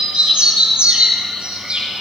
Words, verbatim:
(no speech)